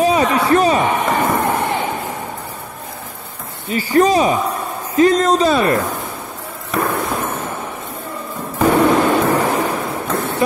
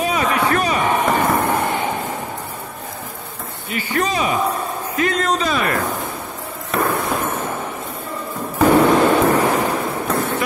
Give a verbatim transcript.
Еще! Еще! Сильные удары!